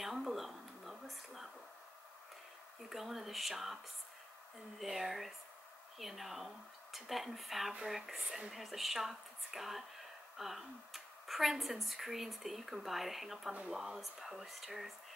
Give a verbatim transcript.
Down below on the lowest level, you go into the shops and there's, you know, Tibetan fabrics, and there's a shop that's got um, prints and screens that you can buy to hang up on the wall as posters.